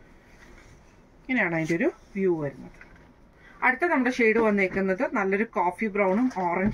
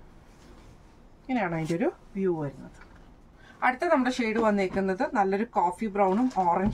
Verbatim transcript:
ഇങ്ങനെയാണ് അതിൻ്റെ ഒരു വ്യൂ വരുന്നത്. അടുത്ത നമ്മുടെ ഷെയ്ഡ് വന്നേക്കുന്നത് നല്ലൊരു കോഫി ബ്രൗണും ഓറഞ്ച്